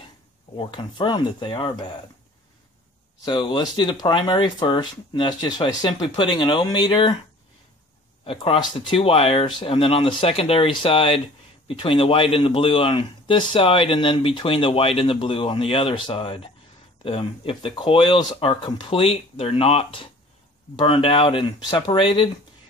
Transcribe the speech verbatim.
or confirm that they are bad. So let's do the primary first, and that's just by simply putting an ohm meter across the two wires, and then on the secondary side, between the white and the blue on this side, and then between the white and the blue on the other side. Um, if the coils are complete, they're not burned out and separated,